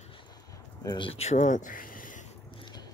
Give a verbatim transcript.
There's a truck.